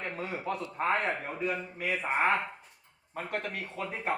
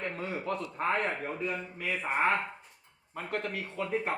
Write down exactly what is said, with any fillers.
ในมือเพราะสุดท้ายอ่ะเดี๋ยวเดือนเมษามันก็จะมีคนที่กลับ